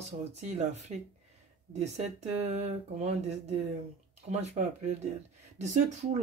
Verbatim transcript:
sortir l'Afrique de cette, euh, comment, de, de, comment je peux appeler, de, de ce trou